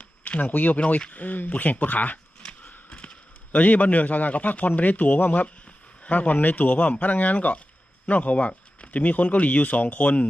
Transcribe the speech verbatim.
นั่งคุยกับพี่น้องอีกปวดแข้งปวดขาแล้วนี่บ้านเหนือชาวนาก็พักผ่อนไปในตัวพ่อมครับพักผ่อนในตัวพ่อมพนักงานก็นอกเขาว่าจะมีคนเกาหลีอยู่สองคน